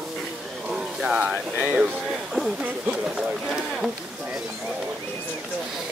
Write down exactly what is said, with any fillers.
God damn.